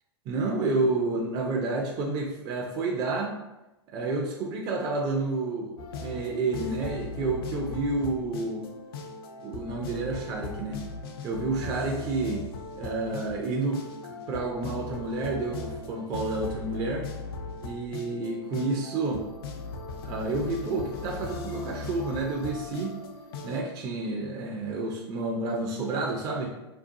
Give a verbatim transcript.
Não, eu, na verdade, quando ele eh, foi dar, eh, eu descobri que ela tava dando eh, ele, né? Que eu, que eu vi o. O nome dele era Sharik, né? Eu vi o Sharik eh, indo pra alguma outra mulher, deu ficou no colo da outra mulher, e com isso ah, eu vi, pô, o que tá fazendo com o meu cachorro, né? Eu desci, né? Que tinha. eh, eu morava no sobrado, sabe?